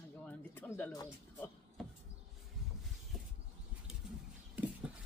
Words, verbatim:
Nagawa nitong dalawang to.